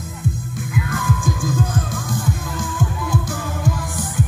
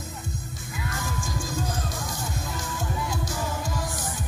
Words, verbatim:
(no speech)